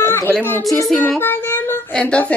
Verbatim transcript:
duele muchísimo. Entonces